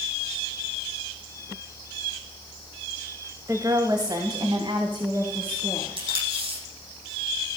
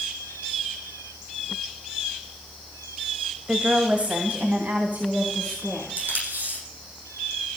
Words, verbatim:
The girl listened in an attitude of despair.